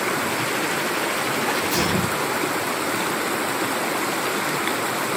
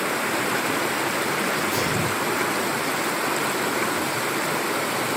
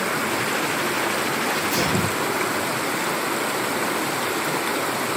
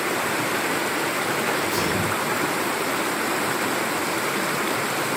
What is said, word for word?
(no speech)